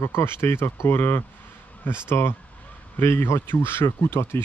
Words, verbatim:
a kastélyt, akkor ezt a régi hattyús kutat is